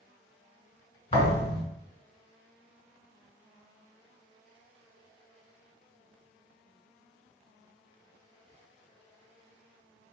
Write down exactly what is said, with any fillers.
(no speech)